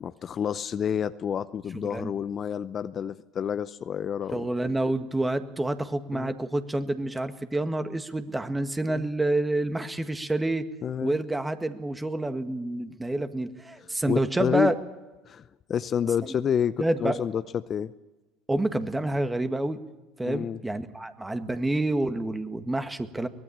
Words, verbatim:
ما بتخلصش ديت، وقطمة الظهر شغلانه والمية الباردة اللي في التلاجة الصغيرة و... شغلانه وت- وهات وهات اخوك معاك وخد شنطه مش عارف إيه. يا نهار اسود، ده احنا نسينا ال- المحشي في الشاليه، آه. وارجع هات ال- وشغله بنيله بنيله. السندوتشات والطريق. بقى، السندوتشات ايه؟ كنت السندوتشات بتعمل بقى سندوتشات ايه؟ امي كانت بتعمل حاجه غريبه قوي، فاهم؟ مم. يعني مع, مع البانيه وال- وال- والمحشي والكلام